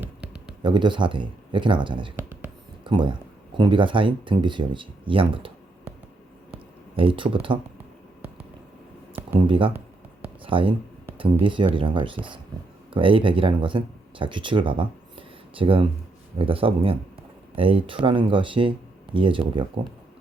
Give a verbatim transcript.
여기도 사 대 일 이렇게 나가잖아 지금. 그럼 뭐야? 공비가 사인 등비 수열이지. 이 항부터 에이 투부터 공비가 사인 등비 수열이라는 걸 알 수 있어. 그럼 에이 백이라는 것은 자 규칙을 봐봐. 지금 여기다 써보면 에이 투라는 것이 이의 제곱이었고